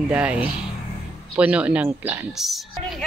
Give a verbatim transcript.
Day, puno ng plants.